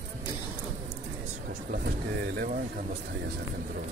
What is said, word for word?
Os plazos que levan cando estarías en centro